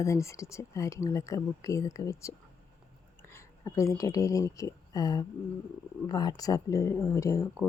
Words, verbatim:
അതനുസരിച്ച് കാര്യങ്ങളൊക്കെ ബുക്ക് ചെയ്തൊക്കെ വെച്ചു. അപ്പോൾ ഇതിൻ്റെ ഇടയിൽ എനിക്ക് വാട്സാപ്പിൽ ഒരു